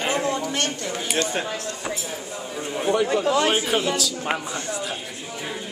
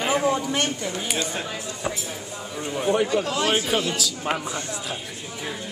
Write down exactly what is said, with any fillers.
Ovo od mente, nije. Vojković, mama, stari.